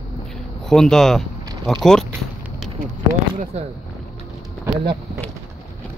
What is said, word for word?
Honda Accord.